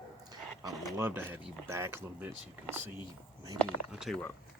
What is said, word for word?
I'd love to have you back a little bit so you can see. Maybe, I'll tell you what,